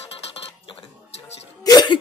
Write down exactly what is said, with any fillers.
有可能这段事情